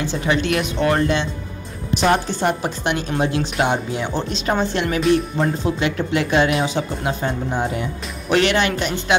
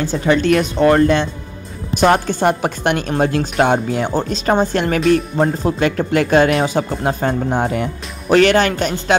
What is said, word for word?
से thirty years old हैं, साथ के साथ पाकिस्तानी इमर्जिंग स्टार भी हैं और इस ड्रामा सीरियल में भी वंडरफुल कैरेक्टर प्ले कर रहे हैं और सबको अपना फ़ैन बना रहे हैं। और ये रहा इनका इंस्टा